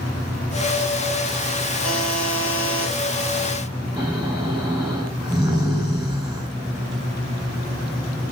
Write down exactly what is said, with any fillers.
(no speech)